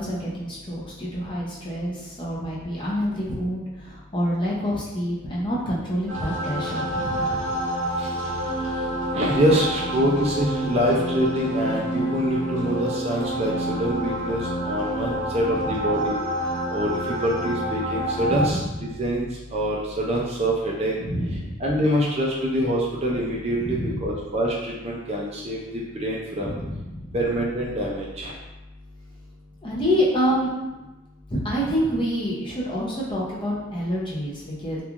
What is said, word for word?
are getting strokes due to high stress or might be unhealthy food or lack of sleep and not controlling blood pressure. Yes, stroke is life-threatening and people need to know the signs like sudden weakness on one side of the body or difficulty speaking, sudden dizziness or sudden soft headache, and they must rush to the hospital immediately because fast treatment can save the brain from permanent damage. Ali, um, I think we should also talk about allergies because